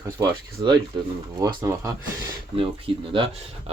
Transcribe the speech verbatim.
важких задач, де ну, власна вага необхідна. Да?